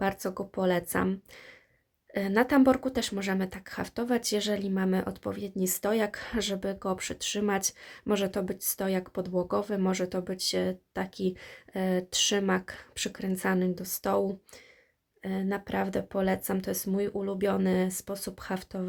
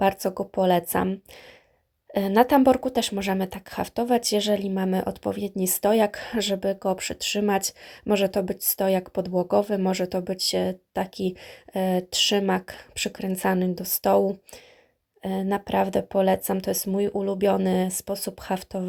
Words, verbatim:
bardzo go polecam. Na tamborku też możemy tak haftować, jeżeli mamy odpowiedni stojak, żeby go przytrzymać. Może to być stojak podłogowy, może to być taki trzymak przykręcany do stołu. Naprawdę polecam, to jest mój ulubiony sposób haftowania.